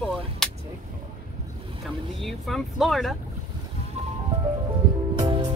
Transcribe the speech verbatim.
Four. Take four. Coming to you from Florida.